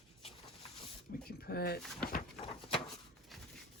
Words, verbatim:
We can put